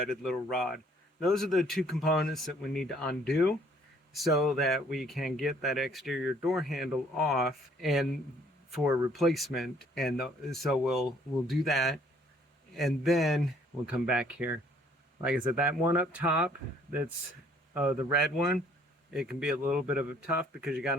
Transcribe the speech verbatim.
little rod. Those are the two components that we need to undo so that we can get that exterior door handle off and for replacement. And the, so we'll we'll do that, and then we'll come back here. Like I said, that one up top, that's uh, the red one, it can be a little bit of a tough because you got